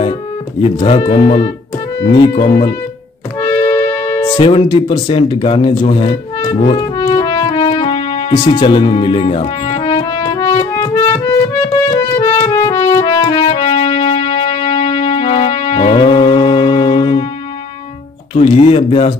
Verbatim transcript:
ये ध कोमल, नी कोमल, seventy percent गाने जो हैं वो इसी चलन में मिलेंगे आपको। तो ये अभ्यास